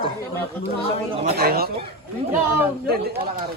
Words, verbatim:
Mamatay ho?